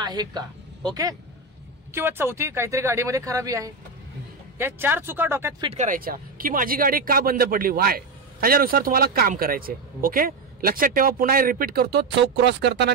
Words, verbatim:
आहे का, ओके. किंवा चौथी, काहीतरी गाडीमध्ये खराबी आहे. या चार चुका डोक्यात फिट करायच्या की माझी गाडी का बंद पडली, वाय, त्याच्यानुसार तुम्हाला काम करायचे, ओके. लक्षात ठेवा, पुन्हा रिपीट करतो, चौक क्रॉस करताना